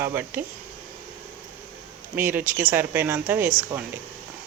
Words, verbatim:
కాబట్టి మీ రుచికి సరిపోయినంత వేసుకోండి.